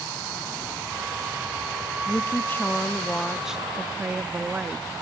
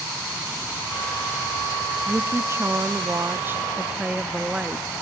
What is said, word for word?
Yuki-chan watched the play of the light.